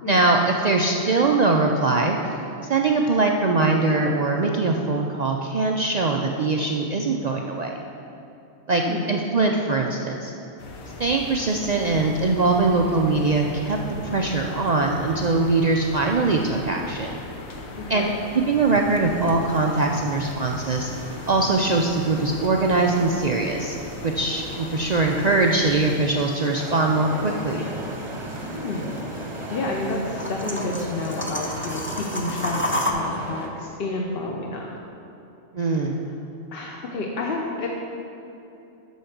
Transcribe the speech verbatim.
Now, if there's still no reply, sending a polite reminder or making a phone call can show that the issue isn't going away. Like in Flint, for instance, staying persistent and involving local media kept the pressure on until leaders finally took action. And keeping a record of all contacts and responses also shows the group is organized and serious, which can for sure encourage city officials to respond more quickly. Yeah, I mean, that's definitely good to know about you know, keeping track of contacts and following up. Hmm. Okay, I have